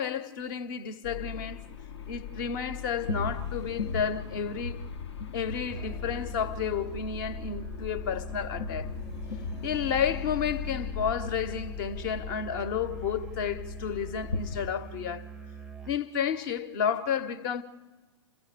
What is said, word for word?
helps during the disagreements. It reminds us not to be turn every every difference of the opinion into a personal attack. A light moment can pause rising tension and allow both sides to listen instead of react. In friendship, laughter becomes